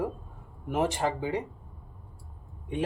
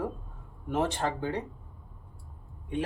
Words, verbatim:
No ಹಾಕಬೇಡಿ. ಇಲ್ಲ